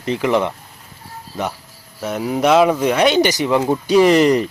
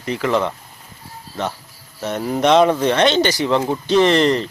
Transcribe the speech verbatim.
തീക്കുള്ളതാ ഇതാ എന്താണിത് അതിൻ്റെ ശിവൻകുട്ടിയേ